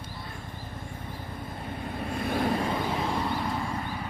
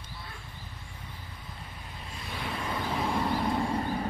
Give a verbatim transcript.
(no speech)